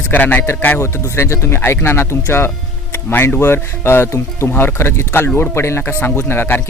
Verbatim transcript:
करा, नाहीतर काय होतं दुसऱ्यांचं तुम्ही ऐकणार ना, तुमच्या माइंडवर तुम तुम्हावर खरंच इतका लोड पडेल ना का सांगूच नका. कारण की